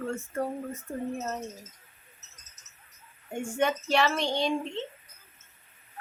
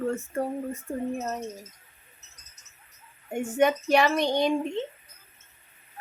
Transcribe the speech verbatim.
Gustong gusto niya eh. Is that yummy, Andy?